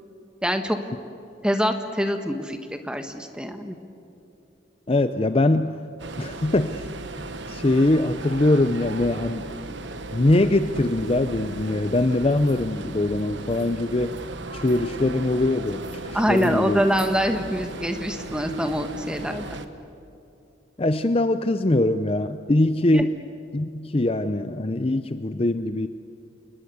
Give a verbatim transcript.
Yani çok tezat tezatım bu fikre karşı işte yani. Evet ya ben şeyi hatırlıyorum yani hani niye getirdiniz abi beni dünyaya? Ben neler anlarım burada o zaman falan gibi çığırışlarım oluyordu. Aynen, Çıkışlarım o oluyordu. dönemler hepimiz geçmiş sanırsam o şeylerden. Ya şimdi ama kızmıyorum ya. İyi ki iyi ki yani hani iyi ki buradayım gibi